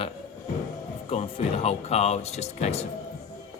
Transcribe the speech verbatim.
We've gone through the whole car. It's just a case of